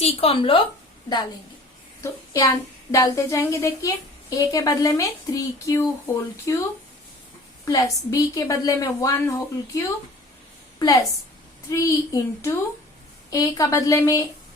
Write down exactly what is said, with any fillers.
सी को हम लोग डालेंगे। तो यहाँ डालते जाएंगे। देखिए ए के बदले में three Q whole cube plus B के बदले में one whole cube plus three into ए का बदले में